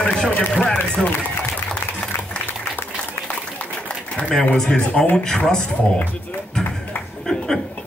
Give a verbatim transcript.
to show your gratitude. That man was his own trust fall.